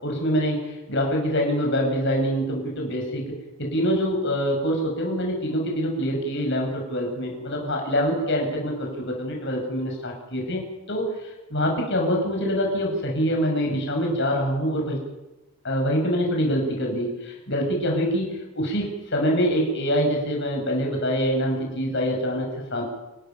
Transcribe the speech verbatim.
और उसमें मैंने ग्राफ़िक डिज़ाइनिंग और वेब डिज़ाइनिंग, कंप्यूटर बेसिक ये तीनों जो अ, कोर्स होते हैं वो मैंने तीनों के तीनों क्लियर किए इलेवंथ और ट्वेल्थ में। मतलब हाँ, इलेवंथ के एंड तक मैं कर चुका था, मैंने ट्वेल्थ में मैंने स्टार्ट किए थे। तो वहाँ पे क्या हुआ कि मुझे लगा कि अब सही है, मैं नई दिशा में जा रहा हूँ और वहीं अ, वहीं पे मैंने थोड़ी गलती कर दी। गलती क्या हुई कि उसी समय में एक एआई जैसे मैं पहले बताया एआई नाम की चीज़ आई अचानक से साम